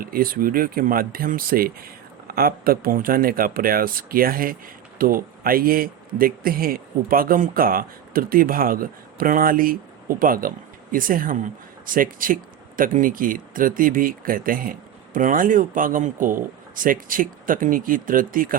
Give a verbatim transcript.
इस वीडियो के माध्यम से आप तक पहुंचाने का प्रयास किया है। तो आइए देखते हैं उपागम का तृतीय भाग, प्रणाली उपागम। इसे हम शैक्षिक तकनीकी तृतीय भी कहते हैं। प्रणाली उपागम को शैक्षिक तकनीकी तृतीय